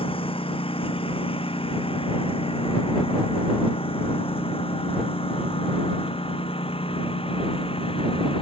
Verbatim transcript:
(no speech)